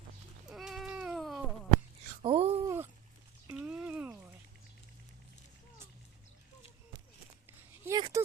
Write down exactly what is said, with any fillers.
โอ้як тут